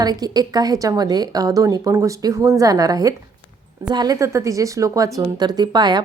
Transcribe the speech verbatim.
कारण की एका ह्याच्यामध्ये दोन्ही पण गोष्टी होऊन जाणार आहेत. झालेत आता तिचे श्लोक वाचून तर ती पाया